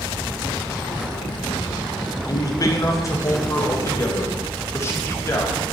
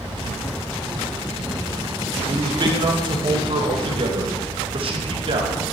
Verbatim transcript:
Big enough to hold her all together, but she peeked out.